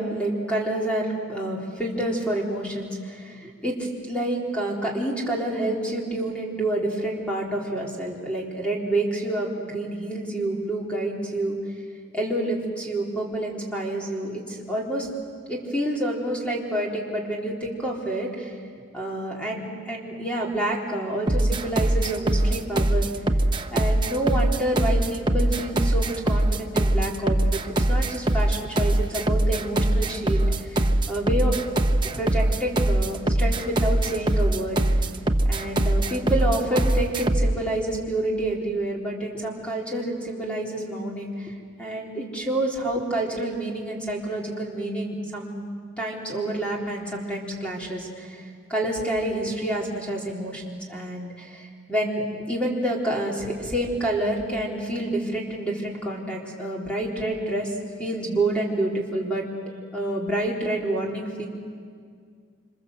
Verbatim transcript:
like colors are uh, filters for emotions. It's like uh, co- each color helps you tune into a different part of yourself. Like red wakes you up, green heals you, blue guides you, yellow lifts you, purple inspires you. It's almost, it feels almost like poetic, but when you think of it, uh, and and yeah, black uh, also symbolizes your mystery power, and no wonder why people feel so much confident in black outfit. It's not just fashion choice; it's about the emotional shield, a way of projecting uh, strength without saying a word. And uh, people often think it symbolizes purity everywhere, but in some cultures it symbolizes mourning, and it shows how cultural meaning and psychological meaning sometimes overlap and sometimes clashes. Colors carry history as much as emotions, and when even the co- uh, s- same color can feel different in different contexts. A bright red dress feels bold and beautiful, but a bright red warning